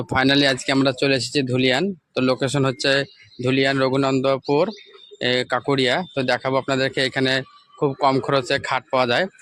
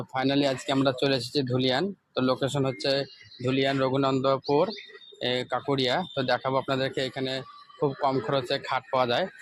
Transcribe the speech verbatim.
Finally আজকে আমরা চলে এসেছি ধুলিয়ান। তো লোকেশন হচ্ছে ধুলিয়ান রঘুনন্দপুর কাকুরিয়া। তো দেখাবো আপনাদেরকে এখানে খুব কম খরচে খাট পাওয়া যায়।